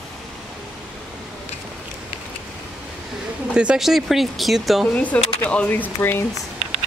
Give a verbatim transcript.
It's actually pretty cute though. Let me look at all these brains.